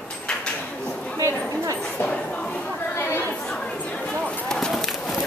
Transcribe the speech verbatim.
Nice.